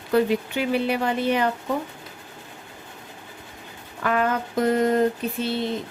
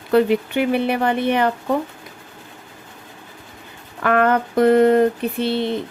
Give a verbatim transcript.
कोई विक्ट्री मिलने वाली है आपको। आप किसी